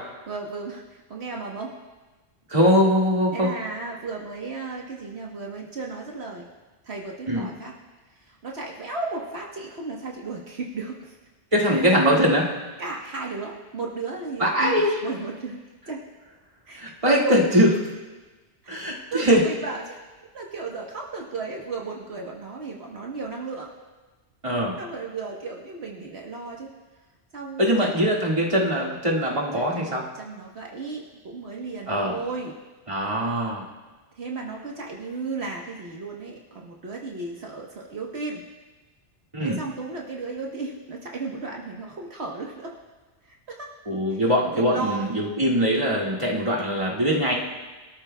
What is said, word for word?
Vừa vừa có nghe mà không? Không, không, không, không, Thế không. là vừa mới, a, cái gì nhỉ, vừa mới chưa nói dứt lời, thầy vừa tuyết còi Ừm. phát, nó chạy véo một phát chị không làm sao chị đuổi kịp được. Cái thằng cái thằng báo thần á? Cả hai đứa, một đứa thì Vãi! đi, còn một đứa chạy. Vãi cả chưởng. Mình bảo chứ nó, kiểu, dở khóc dở cười ấy, vừa buồn cười bọn nó vì bọn nó nhiều năng lượng. Ờ. Xong rồi vừa, kiểu như, mình thì lại lo chứ. Ơ, Xong nhưng mà ý là thằng kia chân là chân là băng bó chân hay sao? chân nó gãy, cũng mới liền Ờ. thôi. À. Thế mà nó cứ chạy như là cái gì luôn ấy, còn một đứa thì sợ sợ yếu tim. Thế Ừm. xong đúng là cái đứa yếu tim, nó chạy được một đoạn thì nó không thở được nữa. Ồ, cái bọn cái Mình bọn lo. yếu tim đấy là chạy một đoạn là là biết ngay.